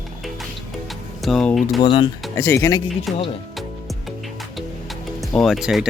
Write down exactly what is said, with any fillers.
তো উদ্বোধন, আচ্ছা এখানে কি কিছু হবে? ও আচ্ছা, এটা